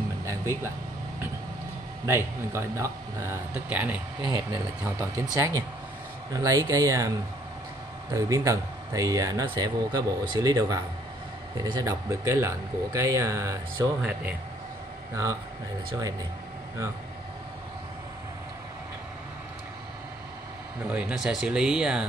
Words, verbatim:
mình đang viết lại. Đây mình coi đó là tất cả này, cái hẹp này là hoàn toàn chính xác nha. Nó lấy cái um, từ biến tần thì uh, nó sẽ vô cái bộ xử lý đầu vào, thì nó sẽ đọc được cái lệnh của cái uh, số hẹp này. Đó, đây là số hẹp này. Đó. Rồi nó sẽ xử lý uh,